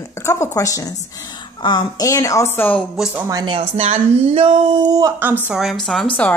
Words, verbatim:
a couple questions. Um, and also what's on my nails. Now I know, I'm sorry, I'm sorry, I'm sorry.